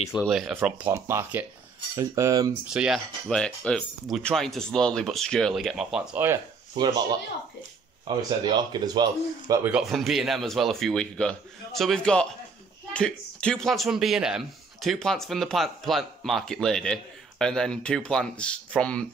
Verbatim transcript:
it's Lily from Plant Market. Um, so yeah, like, uh, we're trying to slowly but surely get my plants. Oh yeah, forgot about that. I would say the orchid as well, but we got from B and M as well a few weeks ago. So we've got two two plants from B and M, two plants from the plant, plant Market lady, and then two plants from